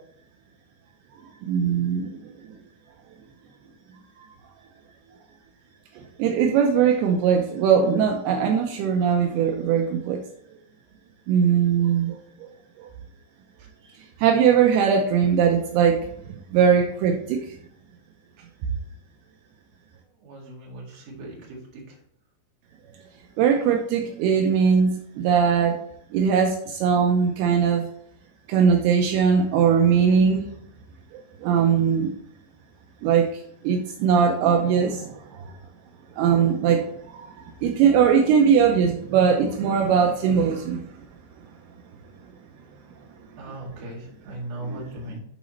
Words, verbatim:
Mm. It, it was very complex. Well, not I, I'm not sure now if it's very complex. Mm. Have you ever had a dream that it's like very cryptic? Very cryptic, it means that it has some kind of connotation or meaning, um, like it's not obvious. Um, like it can, or it can be obvious, but it's more about symbolism.